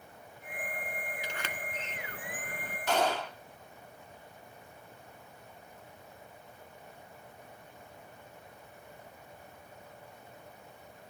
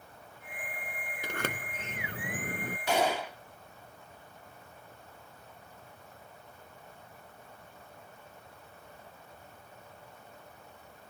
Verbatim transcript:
(no speech)